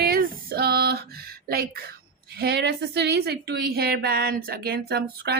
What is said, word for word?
is uh, like hair accessories, একটু এই hair bands, again some scratch